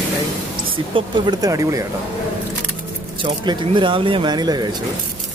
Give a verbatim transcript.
Sip up ഇവിടുത്തെ അടിപൊളിയാട്ടോ. Chocolate ഇന്ന് രാവിലെ ഞാൻ വാനില കഴിച്ചു.